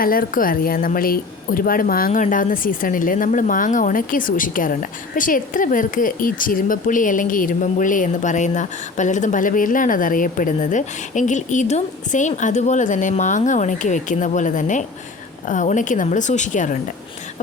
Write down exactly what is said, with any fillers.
പലർക്കും അറിയാം, നമ്മൾ ഈ ഒരുപാട് മാങ്ങ ഉണ്ടാകുന്ന സീസണിൽ നമ്മൾ മാങ്ങ ഉണക്കി സൂക്ഷിക്കാറുണ്ട്. പക്ഷേ എത്ര പേർക്ക് ഈ ചിരുമ്പപ്പുളി അല്ലെങ്കിൽ ഇരുമ്പമ്പുളി എന്ന് പറയുന്ന, പലയിടത്തും പല പേരിലാണ് അത് അറിയപ്പെടുന്നത്. എങ്കിൽ ഇതും സെയിം അതുപോലെ തന്നെ മാങ്ങ ഉണക്കി വെക്കുന്ന പോലെ തന്നെ ഉണക്കി നമ്മൾ സൂക്ഷിക്കാറുണ്ട്.